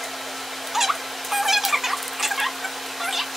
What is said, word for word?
(no speech)